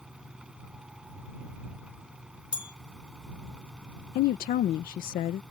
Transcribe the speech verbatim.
"Can you tell me," she said,